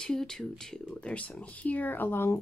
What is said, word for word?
two, two, two. There's some here along